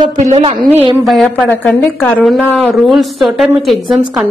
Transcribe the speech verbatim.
పిల్లలు అన్ని ఏం భయపడకండి, కరోనా రూల్స్ తోటే మీకు ఎగ్జామ్స్